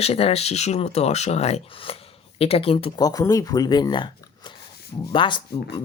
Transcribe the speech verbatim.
সে তারা শিশুর মতো অসহায়, এটা কিন্তু কখনোই ভুলবেন না। বাস